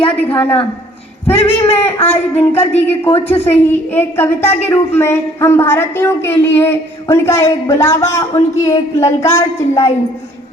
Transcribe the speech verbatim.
क्या दिखाना। फिर भी मैं आज दिनकर जी के कोच से ही एक कविता के रूप में हम भारतीयों के लिए उनका एक बुलावा, उनकी एक ललकार चिल्लाई।